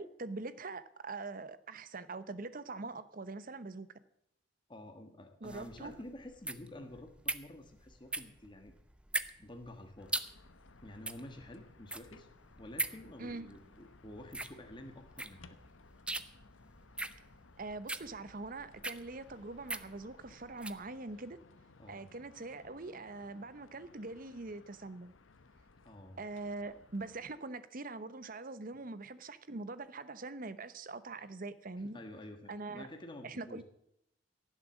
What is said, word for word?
تتبيلتها آه، احسن او تتبيلتها طعمها اقوى، زي مثلا بازوكا. اه انا مش جربته. عارف ليه بحس بازوك، انا جربته كذا مره بس بحسه واخد يعني ضجه على الفاضي. يعني هو ماشي حلو مش وحش، ولكن امم هو واخد سوق اعلامي اكتر من كده. آه بص، مش عارفه، هو انا كان ليا تجربه مع بازوكا في فرع معين كده. آه اه كانت سيئه قوي. آه بعد ما اكلت جالي تسمم. اه آه بس احنا كنا كتير، انا برضو مش عايزه اظلمه وما بحبش احكي الموضوع ده لحد عشان ما يبقاش قطع ارزاق، فاهمني. ايوه ايوه فاهم، لا انا كده كده ما احنا بتحبوش. كنا